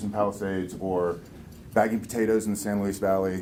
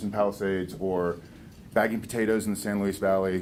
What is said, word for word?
in Palisades or bagging potatoes in the San Luis Valley